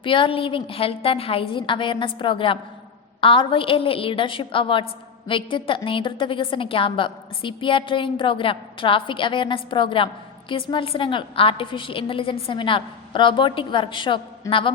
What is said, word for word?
pure living health and hygiene awareness programme, R Y L A leadership awards, വ്യക്തിത്വ നേതൃത്വ വികസന camp, C P R training programme, traffic awareness programme, quiz മത്സരങ്ങൾ, artificial intelligence seminar, robotic workshop, നവം